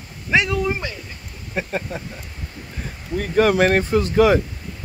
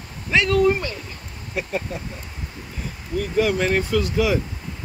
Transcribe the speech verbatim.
Nigga, we made it. We good, man. It feels good.